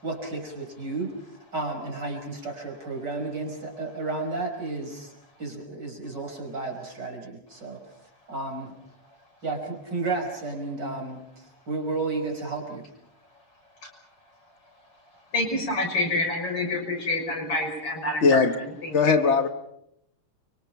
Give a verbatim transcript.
what clicks with you, um, and how you can structure a program against uh, around that is is is is also a viable strategy. So, um, yeah, c congrats, and um, we're we're all eager to help you. Thank you so much, Adrian. I really do appreciate that advice and that encouragement. Yeah, go ahead, Robert.